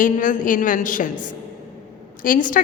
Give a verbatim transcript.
Inventions. Instruct